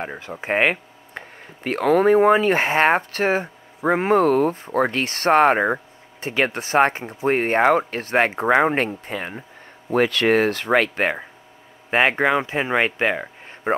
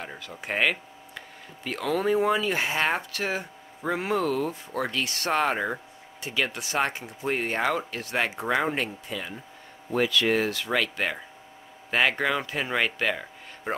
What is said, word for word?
letters, okay? The only one you have to remove or desolder to get the socket completely out is that grounding pin, which is right there. That ground pin right there. But